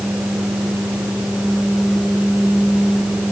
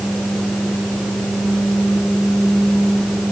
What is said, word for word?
(no speech)